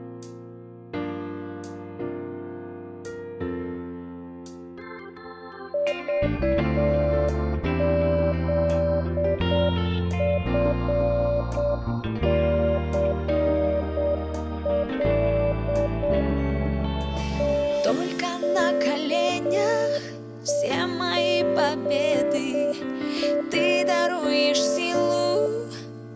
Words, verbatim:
Только на коленях все мои победы ты даруешь силу.